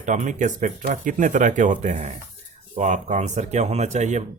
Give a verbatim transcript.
Atomic spectra कितने तरह के होते हैं? तो आपका आंसर क्या होना चाहिए